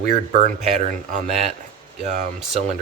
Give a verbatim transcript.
weird burn pattern on that um, cylinder.